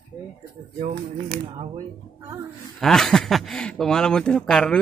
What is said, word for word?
Eh, jauh ini dinaaway. Ah, pemalam mo tinukar